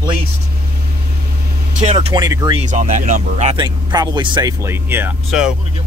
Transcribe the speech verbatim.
at least ten or twenty degrees on that yeah. number. I think probably safely. Yeah. So